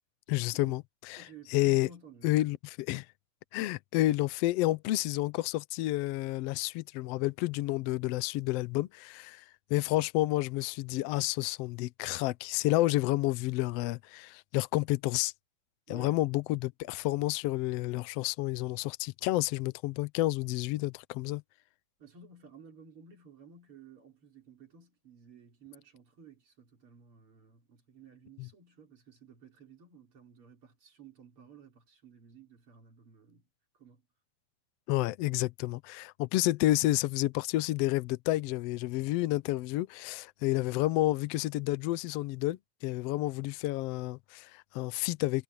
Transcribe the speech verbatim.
Justement. J'ai pas du tout Et entendu. eux, ils l'ont fait. Eux, ils l'ont fait. Et en plus, ils ont encore sorti euh, la suite. Je me rappelle plus du nom de, de la suite de l'album. Mais franchement, moi, je me suis dit, ah, ce sont des cracks. C'est là où j'ai vraiment vu leur, euh, leurs compétences. Il y a Ouais. vraiment beaucoup de performances sur le- leurs chansons. Ils en ont sorti quinze si je me trompe pas. Quinze ou dix-huit, un truc comme ça. Bah, surtout pour faire un album complet, il faut vraiment que, en plus des compétences, qu'ils aient- qu'ils matchent entre eux et qu'ils soient totalement, euh, entre guillemets, à l'unisson, tu vois, parce que ça doit pas être évident en termes de répartition de temps de parole, répartition des musiques, de faire un album euh, commun. Ouais, exactement. En plus, c'était, c'est- ça faisait partie aussi des rêves de Tyke. J'avais, j'avais vu une interview et il avait vraiment, vu que c'était Dadju aussi son idole, il avait vraiment voulu faire un, un feat avec